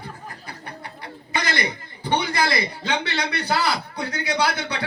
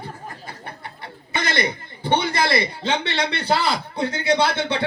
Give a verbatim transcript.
फूल डाले, लंबी लंबी सांस, कुछ दिन के बाद